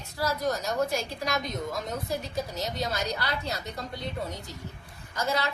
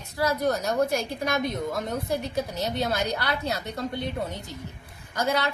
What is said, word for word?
Extra जो है ना वो चाहे कितना भी हो, हमें उससे दिक्कत नहीं है। अभी हमारी आठ यहाँ पे कंप्लीट होनी चाहिए। अगर आठ